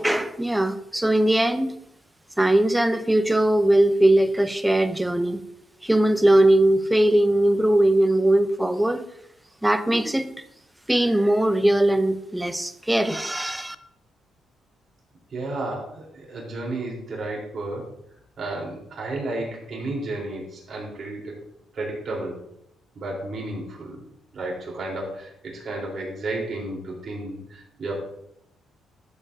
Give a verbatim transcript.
Yeah, so in the end, science and the future will feel like a shared journey. Humans learning, failing, improving, and moving forward. That makes it feel more real and less scary. Yeah, a journey is the right word, and I like any journey. It's unpredictable but meaningful, right? So kind of it's kind of exciting to think we are